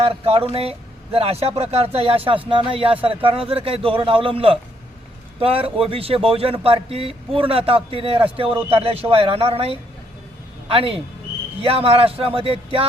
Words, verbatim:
काढू नये। जर अशा प्रकारचा या शासनानं या सरकारनं जर काही धोरण अवलंबलं तर ओबीसी बहुजन पार्टी पूर्ण ताकदीने रस्त्यावर उतरल्याशिवाय राहणार नाही आणि या महाराष्ट्रामध्ये त्या